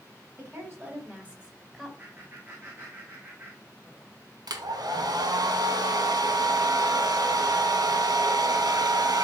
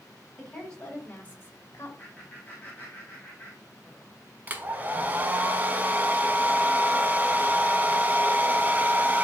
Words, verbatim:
The carriage load of masks caught.